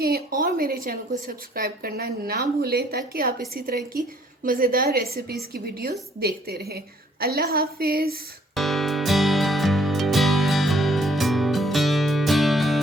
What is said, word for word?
और मेरे चैनल को सब्सक्राइब करना ना भूलें ताकि आप इसी तरह की मज़ेदार रेसिपीज़ की वीडियोस देखते रहें। अल्लाह हाफिज़।